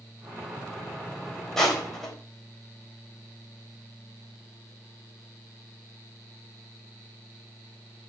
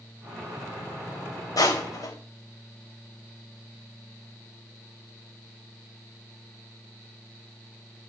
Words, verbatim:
(no speech)